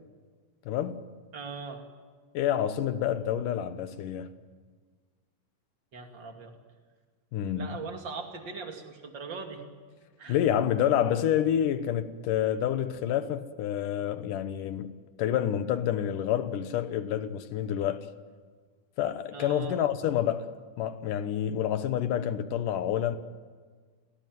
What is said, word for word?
تمام. اه. ايه عاصمة بقى الدولة العباسية؟ يا نهار ابيض. لا هو امم انا صعبت الدنيا بس مش للدرجه دي. ليه يا عم؟ الدولة العباسية دي كانت آه، دولة خلافة في آه، يعني تقريبا ممتدة من الغرب لشرق بلاد المسلمين دلوقتي. فكانوا واخدين اه. عاصمة بقى مع- يعني، والعاصمة دي بقى كان بتطلع علم